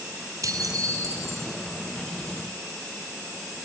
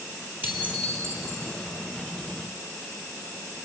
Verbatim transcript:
(no speech)